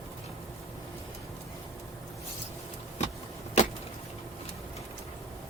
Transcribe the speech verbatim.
(no speech)